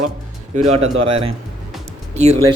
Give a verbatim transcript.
ഈ ഒരു വട്ടം എന്താ പറയുക ഈ റിലേഷൻ